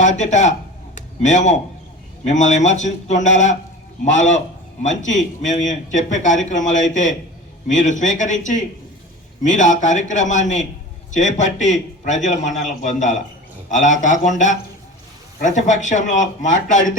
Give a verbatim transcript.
బాధ్యత మేము మిమ్మల్ని విమర్శిస్తుండాలా, మాలో మంచి మేము చెప్పే కార్యక్రమాలు అయితే మీరు స్వీకరించి మీరు ఆ కార్యక్రమాన్ని చేపట్టి ప్రజల మన్ననలు పొందాల. అలా కాకుండా ప్రతిపక్షంలో మాట్లాడితే